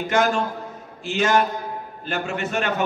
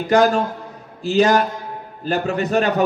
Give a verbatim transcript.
y a la profesora